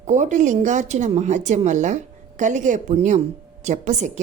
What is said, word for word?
కోటి లింగార్చన మహత్యం వల్ల కలిగే పుణ్యం చెప్పశక్యం.